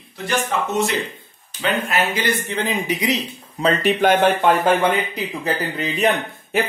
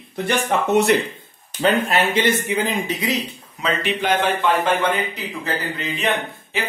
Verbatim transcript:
तो just opposite. When angle is given in degree, multiply by pi by one eighty to get in radian. If